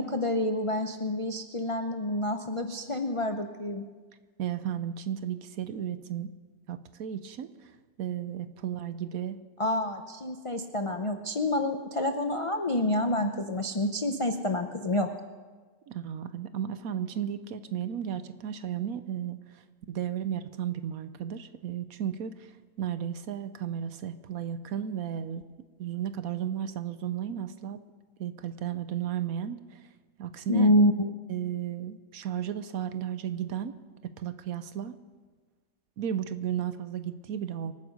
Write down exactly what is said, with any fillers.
Bu kadar iyi bu. Ben şimdi bir işkillendim. Bunun altında bir şey mi var bakayım. E efendim Çin tabii ki seri üretim yaptığı için e, Apple'lar gibi. Aa Çinse istemem. Yok Çin malı telefonu almayayım ya ben kızıma şimdi. Çinse istemem kızım yok. Aa, ama efendim Çin deyip geçmeyelim. Gerçekten Xiaomi e, devrim yaratan bir markadır. E, çünkü neredeyse kamerası Apple'a yakın ve ne kadar zoomlarsanız zoomlayın asla e, kaliteden ödün vermeyen. Aksine hmm. e, şarjı da saatlerce giden Apple'a kıyasla bir buçuk günden fazla gittiği bile o